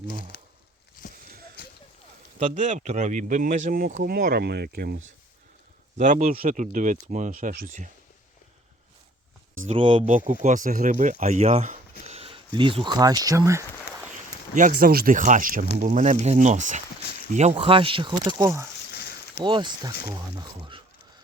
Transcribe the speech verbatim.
Ну. Та де в траві? Ми ж мухоморами якимось. Зараз буду ще тут дивитися, може ще щось є. З другого боку коси гриби, а я лізу хащами. Як завжди хащами, бо в мене, блін, носа. Я в хащах отакого, ось такого знаходжу.